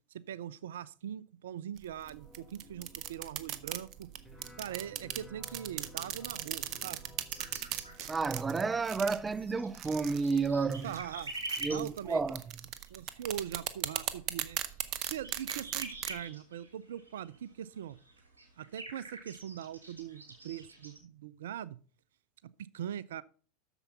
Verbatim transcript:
Você pega um churrasquinho com pãozinho de alho, um pouquinho de feijão tropeiro, um arroz branco. Cara, é, é que trem que dá água na boca, sabe? Ah, agora, agora até me deu fome, Lauro. Ah, eu não, também. Tô ansioso já pro churrasco aqui, né? E questão de carne, rapaz, eu tô preocupado aqui, porque assim, ó, até com essa questão da alta do preço do, do gado, a picanha, cara,